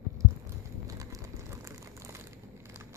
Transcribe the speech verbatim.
(no speech)